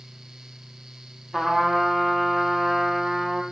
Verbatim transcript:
(no speech)